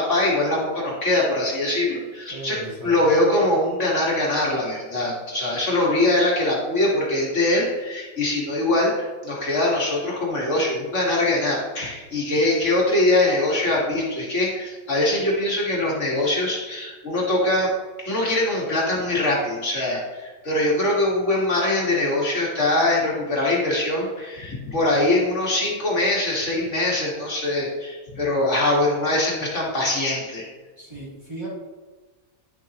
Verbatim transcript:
paga, igual la moto nos queda, por así decirlo. Entonces lo veo como un ganar-ganar, la verdad. O sea, eso lo obliga a él a que la cuide porque es de él, y si no igual nos queda a nosotros como negocio, un ganar-ganar. ¿Y qué, qué otra idea de negocio has visto? Es que a veces yo pienso que en los negocios uno toca, uno quiere como plata muy rápido, o sea, pero yo creo que un buen margen de negocio está en recuperar la inversión por ahí en unos cinco meses, seis meses, no sé, pero ajá, bueno, uno a veces no es tan paciente. Sí, fíjate,